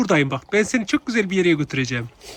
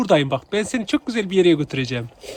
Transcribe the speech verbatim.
Buradayım bak. Ben seni çok güzel bir yere götüreceğim.